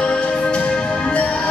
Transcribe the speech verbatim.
(no speech)